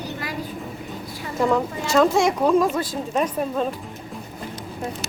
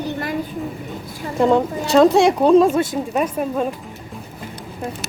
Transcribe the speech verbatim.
Ben şunu çantaya Tamam. Koyalım. Çantaya konmaz o şimdi. Versen bana. Heh.